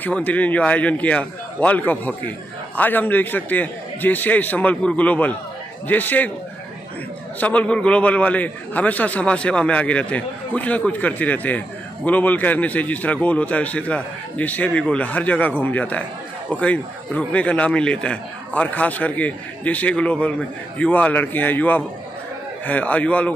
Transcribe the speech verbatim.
मुख्यमंत्री ने जो आयोजन किया वर्ल्ड कप हॉकी, आज हम देख सकते हैं जैसे संबलपुर ग्लोबल जैसे संबलपुर ग्लोबल वाले हमेशा समाज सेवा में आगे रहते हैं, कुछ ना कुछ करते रहते हैं। ग्लोबल करने से जिस तरह गोल होता है उसी तरह जिससे भी गोल है हर जगह घूम जाता है, वो कहीं रुकने का नाम ही लेता है। और ख़ास करके जैसे ग्लोबल में युवा लड़के हैं, युवा है, युवा लोग